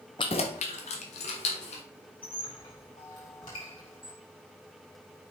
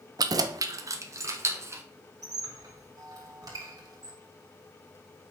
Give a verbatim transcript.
(no speech)